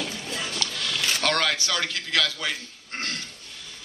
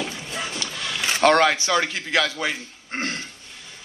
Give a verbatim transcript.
All right, sorry to keep you guys waiting.